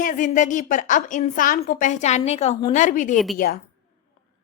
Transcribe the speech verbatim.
है जिंदगी पर, अब इंसान को पहचानने का हुनर भी दे दिया।